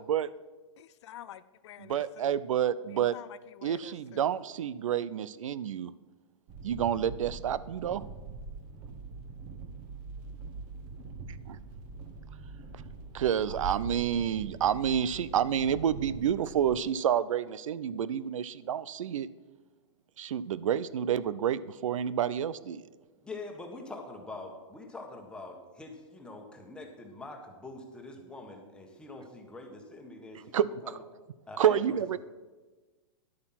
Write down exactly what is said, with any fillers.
But he sound like he wearing But hey, but but like if she don't see greatness in you, you gonna let that stop you though? Cause I mean, I mean, she, I mean, it would be beautiful if she saw greatness in you, but even if she don't see it, shoot, the greats knew they were great before anybody else did. Yeah, but we talking about, we talking about hitch, you know, connecting my caboose to this woman, and she don't see greatness in me, then she Co- become. Uh, Corey, you never,